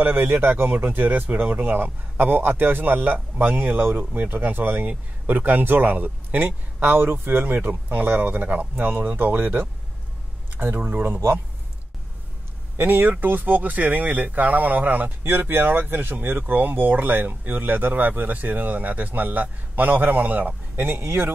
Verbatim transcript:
അതുപോലെ വലിയ ടാക്കോമീറ്ററും ചെറിയ സ്പീഡോമീറ്ററും കാണാം. അപ്പോൾ അത്യാവശ്യം നല്ല ഭംഗിയുള്ള ഒരു മീറ്റർ കൺസോൾ അല്ലെങ്കിൽ ഒരു കൺസോളാണിത്. ഇനി ആ ഒരു ഫ്യൂവൽ മീറ്ററും ഞങ്ങളുടെ കാര്യങ്ങൾ തന്നെ കാണാം. ഞാൻ ഒന്നുകൂടി ടോഗിൾ ചെയ്തിട്ട് അതിൻ്റെ ഉള്ളിലൂടെ ഒന്ന് പോവാം. ഇനി ഈ ഒരു ടൂ സ്പോക്ക് സ്റ്റിയറിംഗ് വീല് കാണാൻ മനോഹരമാണ്. ഈ ഒരു പിയാനോളക് ഫിനിഷും ഈ ഒരു ക്രോം ബോർഡർ ലൈനും ഈ ഒരു ലെതർ റാപ്പ് ചെയ്ത സ്റ്റിയറിംഗ് തന്നെ അത്യാവശ്യം നല്ല മനോഹരമാണെന്ന് കാണാം. ഇനി ഈ ഒരു